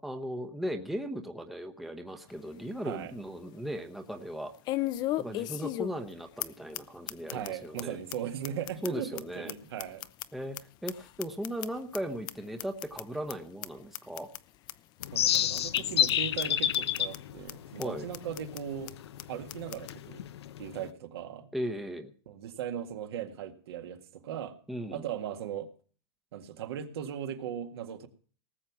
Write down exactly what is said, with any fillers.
あのね、ゲームとかではよくやりますけど、リアルはい。のね、中では、なん Enzo か et 自分がコ Ciseaux. ナンになったみたいな感じでやりますはい。よまさにね。そうですね。そうですよ本当ね。に。はい。えーえ、でもそんな何回も言ってネタって被らないもんなんですか？はなんかその謎解きも携帯が結構使って、街い。中でこう歩きながらっていうタイプとか、ええ実際のその部屋に入ってやるやつとか、うあとん。はまあその、なんでしょう、タブレット上でこう謎を解く